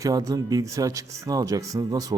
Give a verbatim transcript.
kağıdın bilgisayar çıktısını alacaksınız. Nasıl